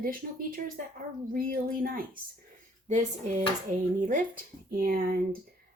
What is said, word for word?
additional features that are really nice. This is a knee lift, and